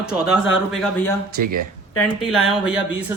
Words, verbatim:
चौदह हजार रुपए का भैया, ठीक है। टेंटी लाया हूँ भैया बीस